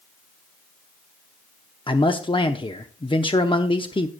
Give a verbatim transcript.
I must land here, venture among these people.